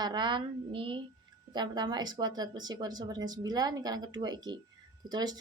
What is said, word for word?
Lingkaran nih, lingkaran pertama X kuadrat plus Y kuadrat sama dengan sembilan, lingkaran kedua iki ditulis